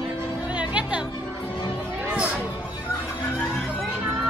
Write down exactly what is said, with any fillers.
Over there, get them.